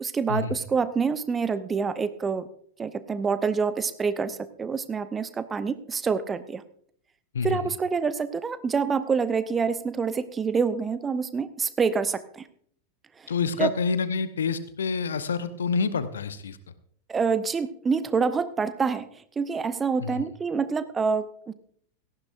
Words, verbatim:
उसके बाद हुँ, उसको आपने उसमें रख दिया एक क्या कहते हैं बॉटल जो आप स्प्रे कर सकते हो, उसमें आपने उसका पानी स्टोर कर दिया। हुँ, फिर हुँ, आप हुँ। उसका क्या कर सकते हो ना, जब आपको लग रहा है कि यार इसमें थोड़े-से कीड़े हो गए हैं, तो आप उसमें स्प्रे कर सकते हैं। तो इसका जब कहीं न कहीं टेस्ट पे असर तो नहीं पड़ता है इस चीज़ का? अ, जी, नहीं थोड़ा बहुत पड़ता है, क्योंकि ऐसा होता है हुँ, ना कि मतलब अ